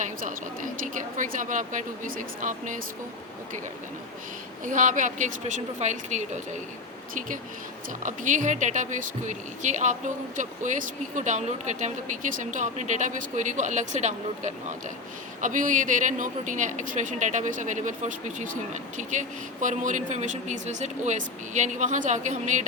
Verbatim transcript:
Times आ जाते हैं, ठीक है। फॉर एग्जांपल आपका टू बी सिक्स, आपने इसको ओके कर देना, यहाँ पे आपकी एक्सप्रेशन प्रोफाइल क्रिएट हो जाएगी, ठीक है। अच्छा, अब ये है डेटाबेस क्वेरी। ये आप लोग जब ओ एस पी को डाउनलोड करते हैं मतलब पी के सिम, तो आपने डेटाबेस क्वेरी को अलग से डाउनलोड करना होता है। अभी वो ये दे रहा है no protein expression database available for species human, ठीक है। For more information please visit O S P, यानी वहाँ जाके हमने